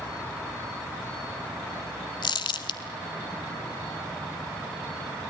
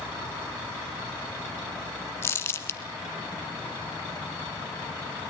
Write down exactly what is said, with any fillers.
(no speech)